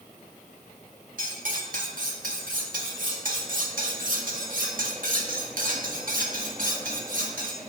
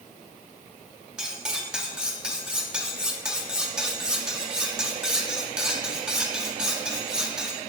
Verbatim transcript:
(no speech)